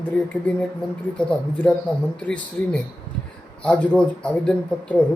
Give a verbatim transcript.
કેન્દ્રીય કેબિનેટ મંત્રી તથા ગુજરાતના મંત્રીશ્રીને આજ રોજ આવેદનપત્ર